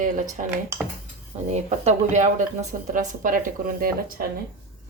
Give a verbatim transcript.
द्यायला छान आहे. आणि पत्तागोबी आवडत नसेल तर असं पराठे करून द्यायला छान आहे.